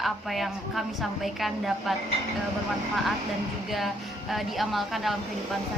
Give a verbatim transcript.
apa yang kami sampaikan dapat uh, bermanfaat dan juga uh, diamalkan dalam kehidupan